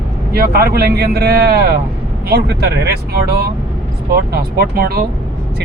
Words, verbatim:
ಇವಾಗ ಕಾರ್ಗಳು ಹೆಂಗೆ ಅಂದರೆ ಮೋಡ್ ಬಿಡ್ತಾರೆ, race mode, sport sport mode,